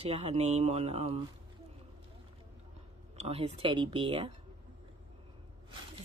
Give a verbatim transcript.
She got her name on um on his teddy bear.